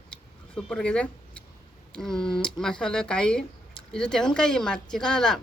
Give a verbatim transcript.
Super ಆಗಿದೆ. ಮಸಾಲೆ ಕಾಯಿ ಇದು ತೆಂಗಿನಕಾಯಿ ಚಿಕನ್ ಅಲ್ಲ,